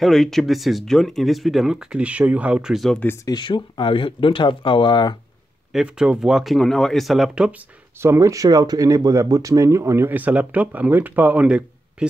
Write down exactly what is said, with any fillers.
Hello YouTube, this is John. In this video I'm going to quickly show you how to resolve this issue. Uh, we don't have our F twelve working on our Acer laptops, so I'm going to show you how to enable the boot menu on your Acer laptop. I'm going to power on the P